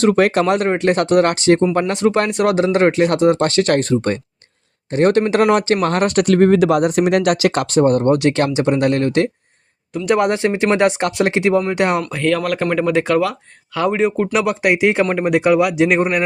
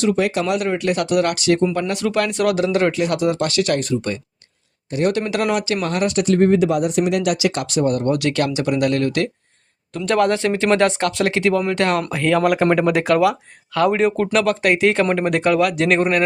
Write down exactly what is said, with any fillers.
रुपये, कमाल दर भेटले सात हजार आठशे एकोणपन्नास रुपये आणि सर्वात दर भेटले सात हजार पाचशे चाळीस रुपये. तर हे होते मित्रांनो आजचे महाराष्ट्रातील विविध बाजार समित्यांचे आजचे कापसे बाजारभाव जे की आमच्यापर्यंत आलेले होते. तुमच्या बाजार समितीमध्ये आज कापसाला किती भाव मिळते हे आम्हाला कमेंटमध्ये कळवा. हा व्हिडिओ कुठनं बघता येते कमेंटमध्ये कळवा, जेणेकरून